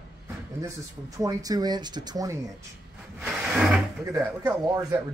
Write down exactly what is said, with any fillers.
And this is from twenty-two inch to twenty inch. Look at that. Look how large that